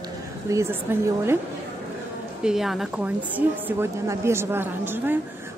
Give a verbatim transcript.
Луиза Спаньоли, Вивиана Конти. Сегодня она бежево-оранжевая.